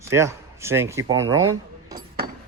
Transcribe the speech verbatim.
So yeah, just gonna keep on rolling.